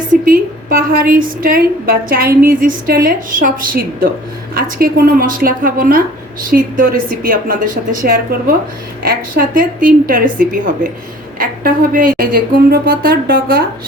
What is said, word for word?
Recipe পাহাড়ি style বা Chinese স্টাইলে সব সিদ্ধ। আজকে কোনো মশলা খাবো না, সিদ্ধ রেসিপি আপনাদের সাথে শেয়ার করব। একসাথে তিনটা রেসিপি হবে। একটা হবে এই যে কুমড়ো পাতার ডগা